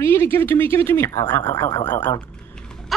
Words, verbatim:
Eat it, give it to me, give it to me.